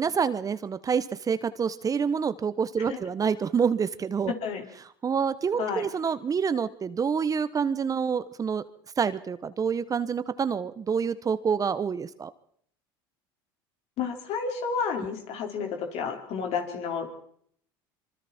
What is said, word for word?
皆さんがね、その大した生活をしているものを投稿してるわけではないと思うんですけど、はい。ああ、基本的はい。にその見るのってどういう感じのそのスタイルというか、どういう感じの方のどういう投稿が多いですか？まあ、最初はインスタ始めた時は友達の